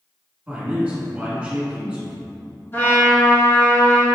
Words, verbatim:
Finance, why do you shape things?